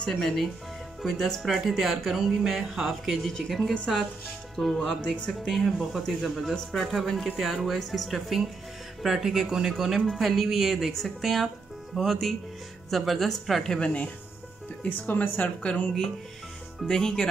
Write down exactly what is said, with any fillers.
से मैंने कोई दस पराठे तैयार करूँगी मैं हाफ़ के जी चिकन के साथ। तो आप देख सकते हैं बहुत ही ज़बरदस्त पराठा बन के तैयार हुआ है। इसकी स्टफिंग पराठे के कोने कोने में फैली हुई है, देख सकते हैं आप, बहुत ही ज़बरदस्त पराठे बने। तो इसको मैं सर्व करूँगी दही के